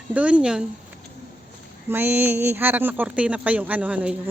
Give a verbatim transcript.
Doon yun. May harang na kortina pa yung ano ano yung